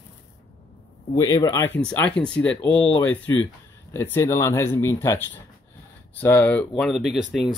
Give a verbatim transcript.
wherever I can, I can see that all the way through, that center line hasn't been touched. So one of the biggest things